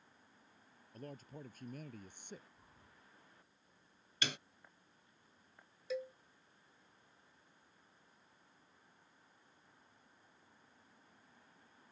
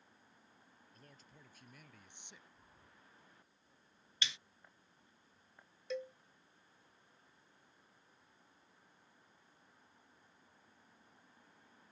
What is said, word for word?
A large part of humanity is sick.